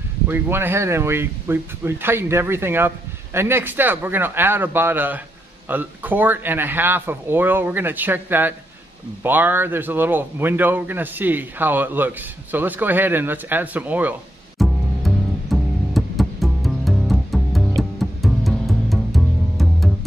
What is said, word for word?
We went ahead and we, we, we tightened everything up. And next up, we're gonna add about a, a quart and a half of oil. We're gonna check that bar. There's a little window. We're gonna see how it looks. So let's go ahead and let's add some oil.